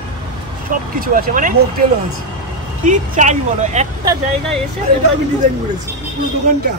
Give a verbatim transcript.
সবকিছু আছে, মানে মকটেলও আছে। কি চাই বলো, একটা জায়গায় এসে এটা আমি ডিজাইন করেছি পুরো দোকানটা।